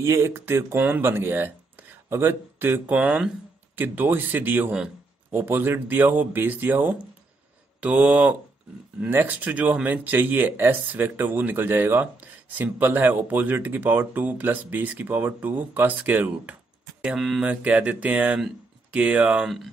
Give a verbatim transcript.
ये एक त्रिकोण बन गया है। अगर त्रिकोण के दो हिस्से दिए हों, ऑपोजिट दिया हो, बेस दिया हो, तो नेक्स्ट जो हमें चाहिए एस वेक्टर वो निकल जाएगा। सिंपल है, ऑपोजिट की पावर टू प्लस बेस की पावर टू का स्क्वायर रूट। हम कह देते हैं कि